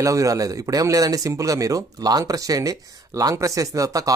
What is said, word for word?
Love you రాలేదు. ఇప్పుడు ఏం లేదండి, సింపుల్గా మీరు లాంగ్ ప్రెస్ చేయండి. లాంగ్ ప్రెస్ చేసిన తర్వాత